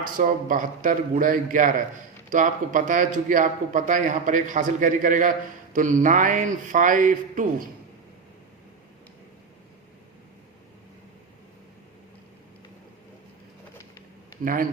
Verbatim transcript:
आठ सौ बहत्तर गुड़ा ग्यारह, तो आपको पता है, चूँकि आपको पता है यहाँ पर एक हासिल कैरी करेगा, तो नाइन फाइव टू नाइन